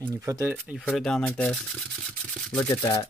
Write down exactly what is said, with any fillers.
And you put it, you put it down like this. Look at that.